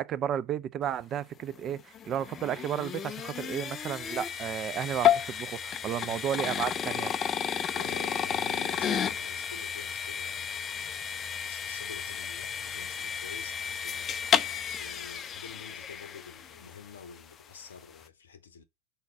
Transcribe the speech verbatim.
اكل بره البيت بتبقى عندها فكره ايه اللي هو بفضل اكل بره البيت عشان خاطر ايه مثلا لا آه، اهلي ما بيعرفوش يطبخوا ولا الموضوع ليه ابعاد تانية.